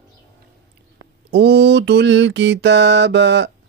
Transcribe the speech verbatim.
أوتوا الكتاب